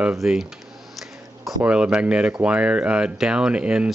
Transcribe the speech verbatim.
of the coil of magnetic wire uh, down in